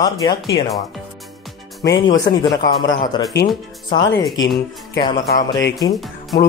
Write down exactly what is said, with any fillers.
මාර්ගයක් තියෙනවා. මේ නිවස නිදන කාමර හතරකින්, සාලයකින්, කෑම කාමරයකින්, මුළු